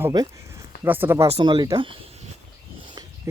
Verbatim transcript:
হবে রাস্তাটা পার্সোনালিটা।